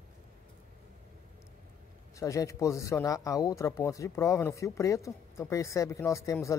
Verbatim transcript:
Se a gente posicionar a outra ponta de prova no fio preto, então percebe que nós temos ali